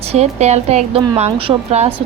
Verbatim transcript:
তেলটা একদম মাংস প্লাস